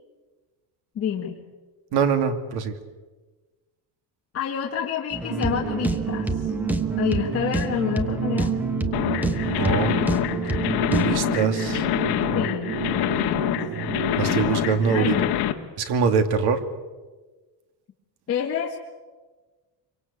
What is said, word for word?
Dime. No, no, no, prosigue. Hay otra que vi que se llama Turistas. ¿La llegaste a ver en alguna oportunidad? No. Turistas. Sí. La estoy buscando ahorita. Es como de terror. Es de eso.